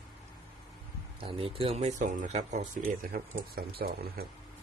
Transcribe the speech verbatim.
ตอนนี้เครื่องไม่ส่งนะครับออกสิบเอ็ดนะครับหกสามสองนะครับ